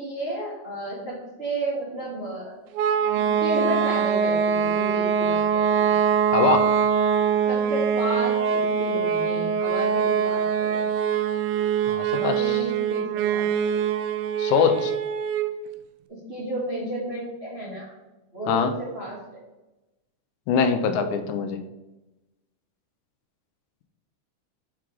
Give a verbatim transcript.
ये अ, सबसे मतलब अ, स्पीड में ट्रैवल करती है मेरी बुलेट तो। हवा। सबसे फास्ट स्पीड में नहीं, हवा से भी फास्ट है वो। हाँ समझ। इतनी स्पीड से फास्ट है। सोच। उसकी जो मेजरमेंट है ना, वो हाँ। सबसे फास्ट है। नहीं पता फिर तो मुझे।